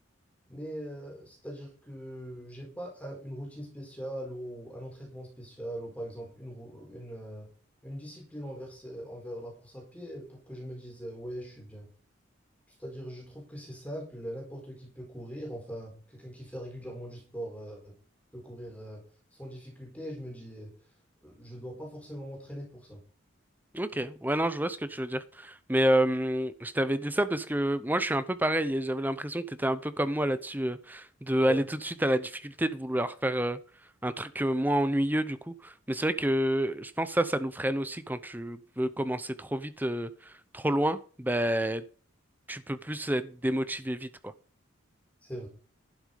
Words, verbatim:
Mais euh, c'est-à-dire que j'ai pas un- une routine spéciale ou un entraînement spécial ou par exemple une, rou- une, euh, une discipline envers, ce- envers la course à pied pour que je me dise euh, ouais, je suis bien. C'est-à-dire je trouve que c'est simple, n'importe qui peut courir, enfin quelqu'un qui fait régulièrement du sport euh, peut courir euh, sans difficulté et je me dis euh, je dois pas forcément m'entraîner pour ça. Ok, ouais, non, je vois ce que tu veux dire. Mais euh, je t'avais dit ça parce que moi, je suis un peu pareil et j'avais l'impression que tu étais un peu comme moi là-dessus, euh, de aller Ouais. tout de suite à la difficulté, de vouloir faire euh, un truc euh, moins ennuyeux du coup. Mais c'est vrai que je pense que ça, ça nous freine aussi quand tu veux commencer trop vite, euh, trop loin, ben, tu peux plus être démotivé vite, quoi. C'est vrai.